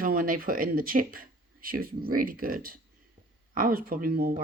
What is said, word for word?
Even when they put in the chip, she was really good. I was probably more